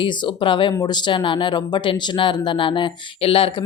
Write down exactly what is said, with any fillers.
சூப்பராகவே முடிச்சிட்டேன். நான் ரொம்ப டென்ஷனாக இருந்தேன். நான் எல்லாருக்குமே